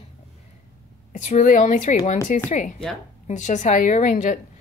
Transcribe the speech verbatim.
It's really only three. One, two, three. Yeah. And it's just how you arrange it.